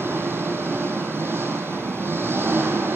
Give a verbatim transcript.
(no speech)